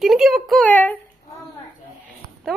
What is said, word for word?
किनकी बुक्कू है?